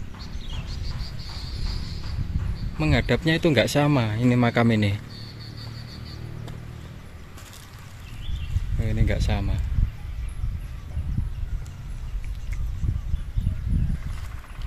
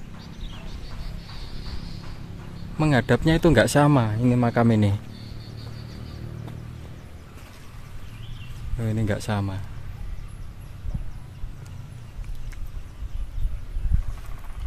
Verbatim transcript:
menghadapnya itu nggak sama. Ini makam ini, oh, ini nggak sama.